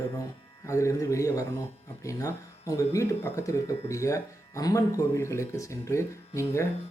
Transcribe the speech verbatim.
வரணும், அதிலிருந்து வெளியே வரணும் அப்படின்னா உங்கள் வீட்டு பக்கத்தில் இருக்கக்கூடிய அம்மன் கோவில்களுக்கு சென்று நீங்கள்